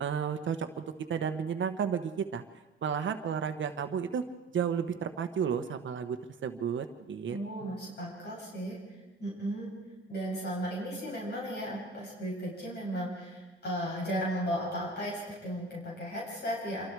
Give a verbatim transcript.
eee, cocok untuk kita dan menyenangkan bagi kita. Malahan olahraga kamu itu jauh lebih terpacu loh sama lagu tersebut, Oh, gitu. masuk akal sih, mhm, dan selama ini sih memang ya, aku pas dari kecil memang, eee, jarang membawa apa-apa ya, seperti mungkin pakai headset ya